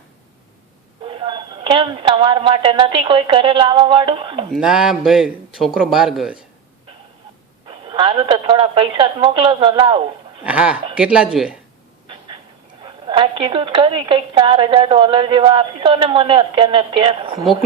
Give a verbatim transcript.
કેમ તમારા માટે નથી કોઈ ઘરે લાવવા વાળું? ના ભાઈ, છોકરો બહાર ગયો છે. સારું, તો થોડા પૈસા મોકલો તો લાવું. હા, કેટલા જોઈએ? હા કીધું ખરી, કઈક ચાર હજાર ડોલર જેવા આપી દો ને મને અત્યારે અત્યારે.